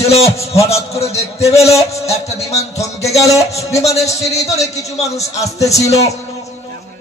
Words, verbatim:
হঠাৎ করে দেখতে পেল একটা বিমান থমকে গেল। বিমানের সিঁড়ি ধরে কিছু মানুষ আসতেছিল।